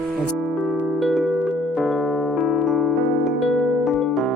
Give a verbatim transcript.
(no speech)